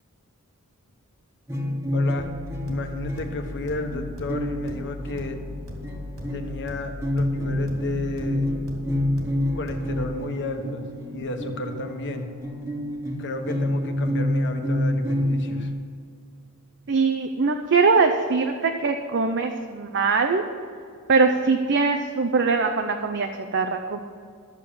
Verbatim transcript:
Hola, imagínate que fui al doctor y me dijo que tenía los niveles de colesterol muy altos y de azúcar también. Creo que tengo que cambiar mis hábitos alimenticios. Sí, no quiero decirte que comes mal, pero sí tienes un problema con la comida chatarra.